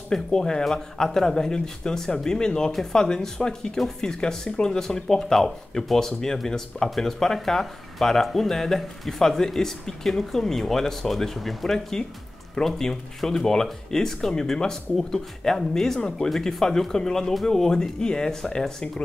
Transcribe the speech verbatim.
percorrer ela através de uma distância bem menor, que é fazendo isso aqui que eu fiz, que é a sincronização de portal. Eu posso vir apenas, apenas para cá, para o Nether, e fazer esse pequeno caminho. Olha só, deixa eu vir por aqui. Prontinho, show de bola. Esse caminho bem mais curto é a mesma coisa que fazer o caminho lá no Overworld, e essa é a sincronização